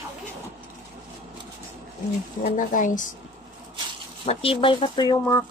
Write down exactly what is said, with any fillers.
Mm, ganda guys. Matibay pa to yung mga